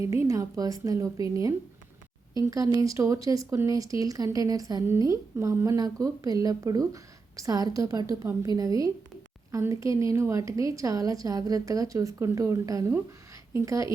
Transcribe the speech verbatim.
ఇది నా personal opinion. ఇంకా నేను స్టోర్ చేసుకునే స్టీల్ కంటైనర్స్ అన్నీ మా అమ్మ నాకు పెళ్ళప్పుడు సారీతో పాటు పంపినవి. అందుకే నేను వాటిని చాలా జాగ్రత్తగా చూసుకుంటూ ఉంటాను. ఇంకా